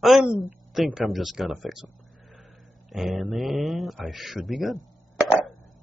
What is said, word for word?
I think I'm just going to fix them. And then I should be good.